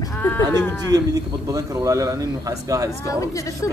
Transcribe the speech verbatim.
anigu jiga midii ka badbadan karo walaalayaal anigu waxa iska ahaa iska